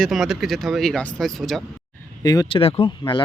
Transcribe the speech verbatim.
তোমাদেরকে যেতে হবে এই রাস্তায় সোজা। এই হচ্ছে দেখো মেলা।